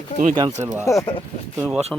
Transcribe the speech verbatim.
তুমি ক্যান্সেল বা তুমি বসো।